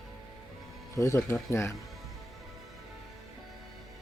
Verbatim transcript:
สวยสดงดงาม